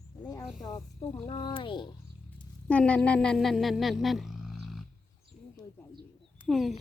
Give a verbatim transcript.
เลยเอาดอกตุ่มน้อยนั่นนั่นนั่นนั่นนั่นนั่นนั่นอืม